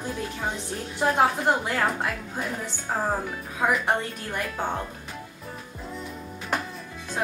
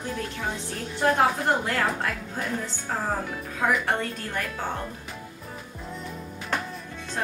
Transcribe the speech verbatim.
that you can't really see. So I thought for the lamp, I can put in this um, heart L E D light bulb.